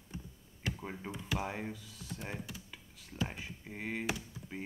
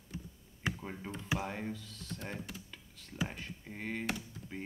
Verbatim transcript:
equal to five set slash a b